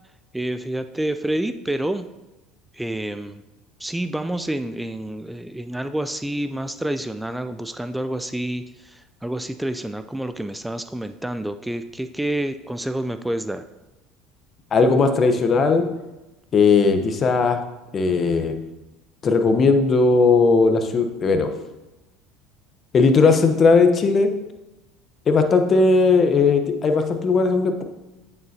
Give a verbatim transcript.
Eh, fíjate, Freddy, pero em, sí, vamos en, en, eh, en algo así más tradicional, algo- buscando algo así, algo así tradicional como lo que me estabas comentando. ¿Qué, qué, qué consejos me puedes dar? Algo más tradicional, eh, quizás eh, te recomiendo la ciudad, bueno, el litoral central de Chile es bastante, eh, hay bastantes lugares donde